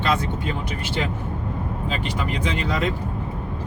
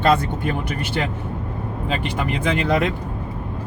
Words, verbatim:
okazji kupiłem oczywiście jakieś tam jedzenie dla ryb.